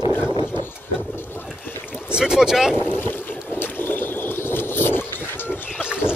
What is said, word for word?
Cette fois, tiens.